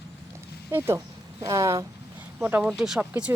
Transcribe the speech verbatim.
এই তো মোটামুটি সব কিছু